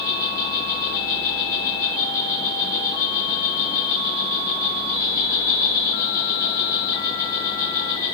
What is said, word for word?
(no speech)